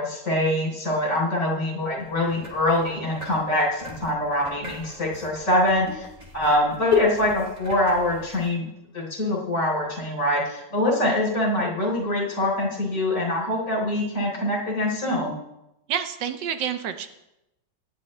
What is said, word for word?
stay. So I'm gonna leave like really early and come back sometime around maybe six or seven. Um, but yeah, it's like a four hour train, the two to four hour train ride. But listen, it's been like really great talking to you, and I hope that we can connect again soon. Yes, thank you again for